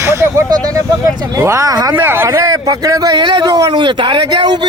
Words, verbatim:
વાહ અમે અરે પકડે તો એને જોવાનું છે, તારે ક્યાં ઉભી